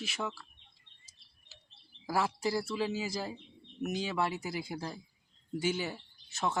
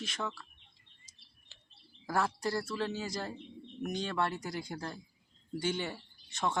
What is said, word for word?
কৃষক রাত্রে তুলে নিয়ে যায়, নিয়ে বাড়িতে রেখে দেয়, দিলে সকাল